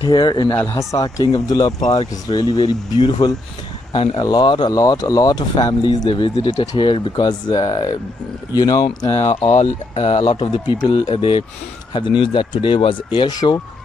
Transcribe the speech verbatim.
here in Al Hasa, King Abdullah Park is really very beautiful, and a lot a lot a lot of families they visited it here because uh, you know uh, all uh, a lot of the people uh, they have the news that today was air show.